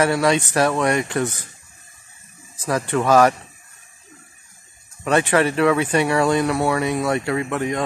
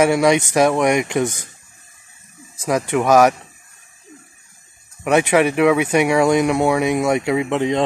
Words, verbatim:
Kind of nice that way because it's not too hot. But I try to do everything early in the morning like everybody else.